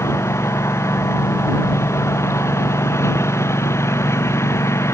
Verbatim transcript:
(no speech)